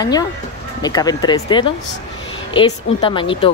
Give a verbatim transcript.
Me caben tres dedos. Es un tamañito